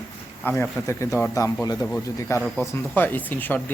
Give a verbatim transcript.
আমি আপনাদেরকে দর দাম বলে দেবো। যদি কারোর পছন্দ হয় স্ক্রিনশট দিয়ে